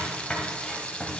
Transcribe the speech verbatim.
(no speech)